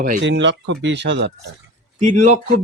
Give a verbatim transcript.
ভাই তিন লক্ষ বিশ হাজার টাকা। তিন লক্ষ